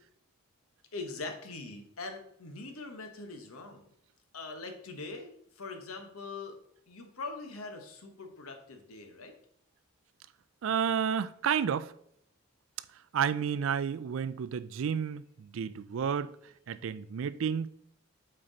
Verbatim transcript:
Exactly, and neither method is wrong. Uh, like today, for example, you probably had a super productive day, right? Uh, kind of. I mean, I went to the gym, did work, attend meeting,